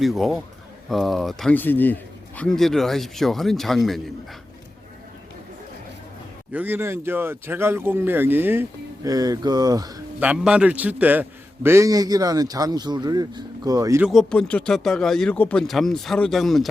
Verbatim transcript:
그리고 어, 당신이 황제를 하십시오 하는 장면입니다. 여기는 저 제갈공명이 에, 그 남만을 칠 때 맹획이라는 장수를 그 일곱 번 쫓았다가 일곱 번 잠 사로잡는